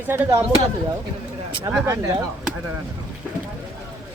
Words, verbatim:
সাইডে যাও, আমার কাছে যাও, আমার কাছে যাও।